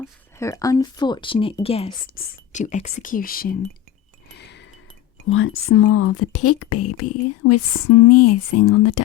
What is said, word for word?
her unfortunate guests to execution. Once more the pig baby was sneezing on the